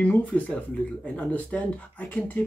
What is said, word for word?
Remove yourself a little and understand I can tip